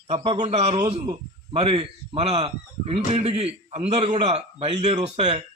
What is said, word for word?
తప్పకుండా ఆ రోజు మరి మన ఇంటింటికి అందరు కూడా బయలుదేరి వస్తే